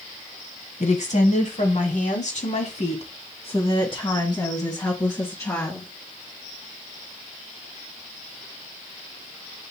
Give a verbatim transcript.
It extended from my hands to my feet, so that at times I was as helpless as a child.